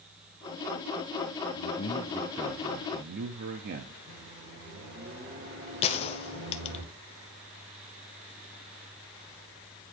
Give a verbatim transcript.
The news reporter knew her again.